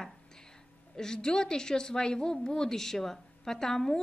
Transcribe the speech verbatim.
ждет еще своего будущего, потому